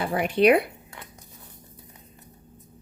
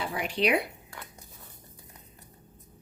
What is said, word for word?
right here.